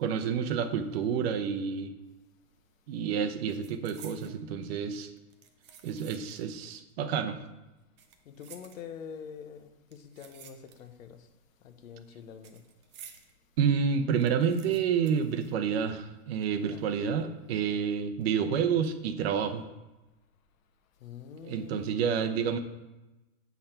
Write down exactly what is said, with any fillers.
conoces mucho la cultura y, y, es, y ese tipo de cosas, entonces es, es, es bacano. ¿Y tú cómo te hiciste amigos extranjeros aquí en Chile al menos? Mm, primeramente virtualidad, eh, virtualidad, eh, videojuegos y trabajo. Mm. Entonces ya digamos